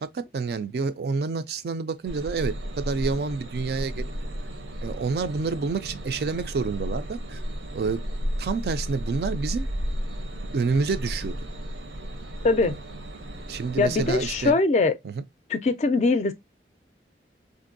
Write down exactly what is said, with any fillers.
Hakikaten yani bir onların açısından da bakınca da evet bu kadar yaman bir dünyaya gelip e, onlar bunları bulmak için eşelemek zorundalar da e, tam tersine bunlar bizim önümüze düşüyordu. Tabii. Şimdi Ya bir mesela de işte şöyle, hı hı, tüketim değildi